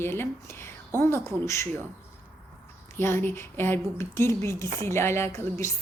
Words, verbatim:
diyelim, onunla konuşuyor. Yani eğer bu bir dil bilgisiyle alakalı bir